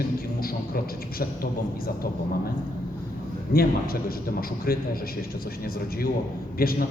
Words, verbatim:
muszą kroczyć przed Tobą i za Tobą. Amen. Nie ma czegoś, że Ty masz ukryte, że się jeszcze coś nie zrodziło. Bierz na